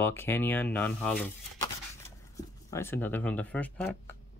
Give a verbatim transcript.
Volcanion non-holo. Nice, another from the first pack.